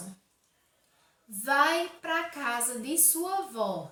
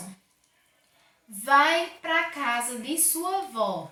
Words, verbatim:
Vai para a casa de sua avó.